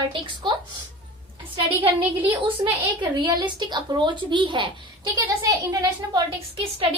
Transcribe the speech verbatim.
Politics को study करने के लिए उसमें एक रियलिस्टिक अप्रोच भी है। ठीक है, जैसे इंटरनेशनल पॉलिटिक्स की स्टडी